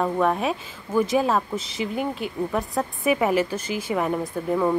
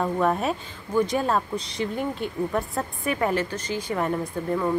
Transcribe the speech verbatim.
हुआ है वो जल आपको शिवलिंग के ऊपर सबसे पहले तो श्री शिवाय नमस्तुभ्यम ओम